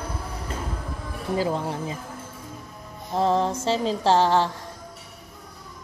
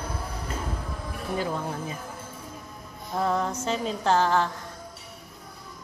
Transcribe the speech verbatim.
Ini ruangannya. Uh, saya minta